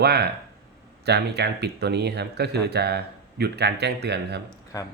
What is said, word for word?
ว่าจะมีการปิดตัวนี้ครับก็คือจะหยุดการแจ้งเตือนครับครับ